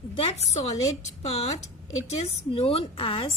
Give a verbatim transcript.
That solid part, it is known as